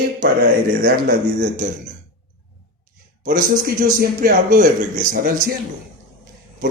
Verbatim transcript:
para heredar la vida eterna. Por eso es que yo siempre hablo de regresar al cielo.